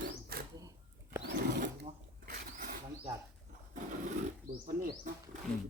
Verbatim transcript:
หลังจากเบิกพระเนตรเนาะ